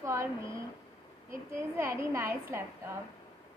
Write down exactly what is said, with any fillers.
For me, it is a very nice laptop.